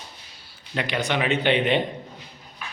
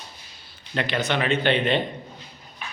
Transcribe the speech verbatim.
ಇನ್ನು ಕೆಲಸ ನಡೀತಾ ಇದೆ.